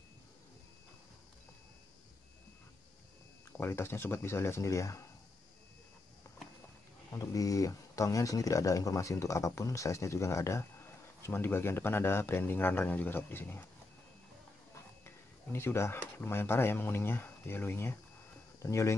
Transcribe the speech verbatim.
Kualitasnya sobat bisa lihat sendiri ya. Untuk di tongnya di sini tidak ada informasi untuk apapun, size-nya juga nggak ada. Cuman di bagian depan ada branding runnernya juga sob di sini. Ini sudah lumayan parah ya menguningnya, yellowingnya. Dan yellowing